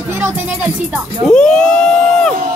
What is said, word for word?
Quiero tener el cita. ¡Uh!